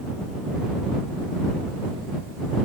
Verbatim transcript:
(no speech)